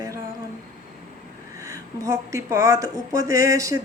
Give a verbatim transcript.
ভক্তিপদ উপদেশ